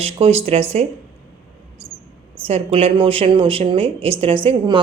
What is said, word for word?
को इस तरह से सर्कुलर मोशन मोशन में इस तरह से घुमा